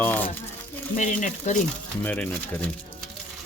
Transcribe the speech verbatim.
marinate કરી marinate કરી